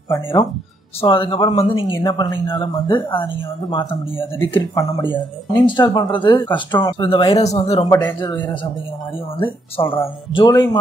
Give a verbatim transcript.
பண்ணிடும். ஸோ அதுக்கப்புறம் வந்து நீங்கள் என்ன பண்ணீங்கனாலும் வந்து அதை நீங்கள் வந்து மாற்ற முடியாது, டிக்ரிப்ட் பண்ண முடியாது. அன்இன்ஸ்டால் பண்ணுறது கஷ்டம். ஸோ இந்த வைரஸ் வந்து ரொம்ப டேஞ்சர் வைரஸ் அப்படிங்கிற மாதிரியும் வந்து சொல்கிறாங்க. ஜூலை